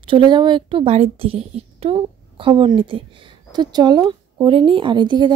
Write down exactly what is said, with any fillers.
চলে যাব একটু বাড়ির দিকে, একটু খবর নিতে। তো চলো করে নিই। আর এদিকে